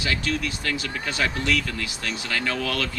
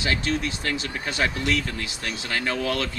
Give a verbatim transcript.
I do these things and because I believe in these things, and I know all of you